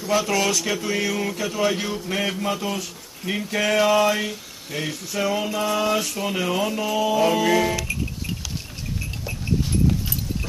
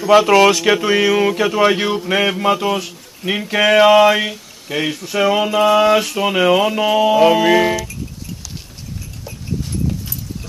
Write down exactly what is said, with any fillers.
του Πατρός και του Υιού και του Αγίου Πνεύματος, νυν και αεί και εις τους αιώνας των αιώνων. Αμήν.